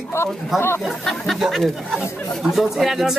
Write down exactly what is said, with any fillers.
Und halt jetzt, ja, du sollst